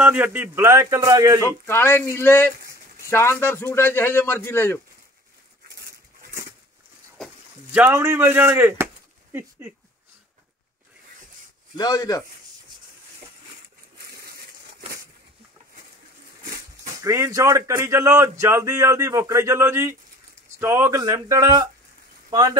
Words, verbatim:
दी हड्डी black colour आ गया जी, तो काले नीले शानदार सूट है, जिहे जे मर्जी ले जाओ। जामनी मिल जाएंगे, लो जी लो। स्क्रीनशॉट करी चलो, जल्दी जल्दी बुक करी चलो जी, स्टॉक लिमिटेड।